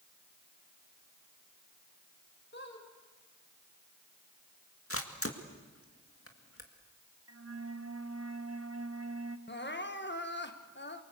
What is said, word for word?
(no speech)